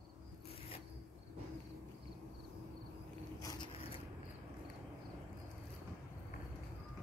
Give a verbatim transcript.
(no speech)